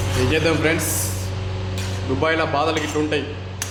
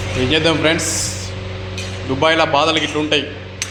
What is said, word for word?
ఏం చేద్దాం ఫ్రెండ్స్, దుబాయ్లో బాధలు గిట్ల ఉంటాయి.